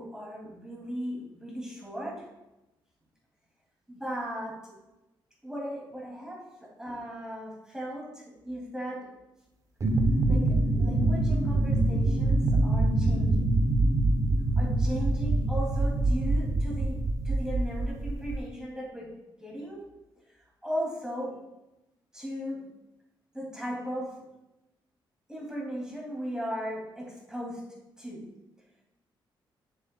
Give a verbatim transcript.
are really, really short. But what I what I have uh, felt is that like language and conversations are changing, are changing also due to the to the amount of information that we're getting, also to the type of information we are exposed to.